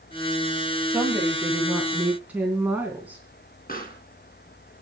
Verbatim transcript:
Some days they did not make ten miles.